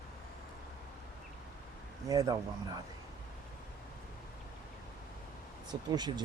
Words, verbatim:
Nie dał wam rady. Co tu się dzieje?